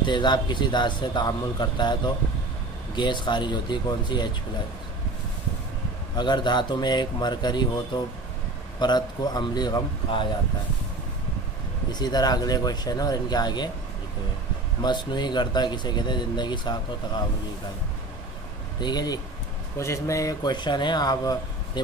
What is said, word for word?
तेज़ाब किसी धात से ताअम्मुल करता है तो गैस खारिज होती है, कौन सी? H plus. अगर धातु में एक मरकरी हो तो परत को अम्ली गम कहा जाता है। इसी तरह अगले क्वेश्चन है और इनके आगे लिखे हुए मसनूई गर्दा किसे कहते हैं? ज़िंदगी साथ और तकाबुली का। ठीक है जी, कुछ इसमें क्वेश्चन है, आप